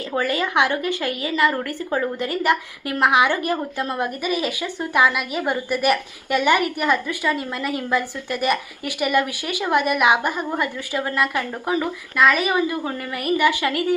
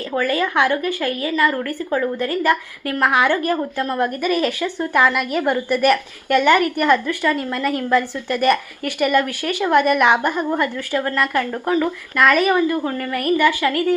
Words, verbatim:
ಒಳ್ಳೆಯ ಆರೋಗ್ಯ ಶೈಲಿಯನ್ನು ರೂಢಿಸಿಕೊಳ್ಳುವುದರಿಂದ ನಿಮ್ಮ ಆರೋಗ್ಯ ಉತ್ತಮವಾಗಿದ್ದರೆ ಯಶಸ್ಸು ತಾನಾಗಿಯೇ ಬರುತ್ತದೆ. ಎಲ್ಲ ರೀತಿಯ ಅದೃಷ್ಟ ನಿಮ್ಮನ್ನು ಹಿಂಬಾಲಿಸುತ್ತದೆ. ಇಷ್ಟೆಲ್ಲ ವಿಶೇಷವಾದ ಲಾಭ ಹಾಗೂ ಅದೃಷ್ಟವನ್ನು ಕಂಡುಕೊಂಡು ನಾಳೆಯ ಒಂದು ಹುಣ್ಣಿಮೆಯಿಂದ ಶನಿದೇವ